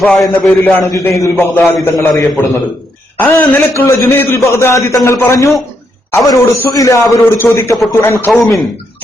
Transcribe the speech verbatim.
എന്ന പേരിലാണ് ജുനൈദുൽ ബഗ്ദാദി തങ്ങൾ അറിയപ്പെടുന്നത്. ആ നിലക്കുള്ള ജുനൈദുൽ ബഗ്ദാദി തങ്ങൾ പറഞ്ഞു, അവരോട് സുഇല അവരോട് ചോദിക്കപ്പെട്ടു അൻ ഖൗമിൻ